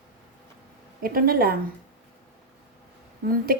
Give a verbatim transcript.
ito na lang. Muntik